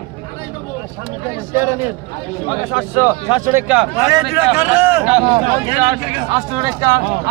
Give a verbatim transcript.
সাতশো সাতশো টাকা আটশো টাকা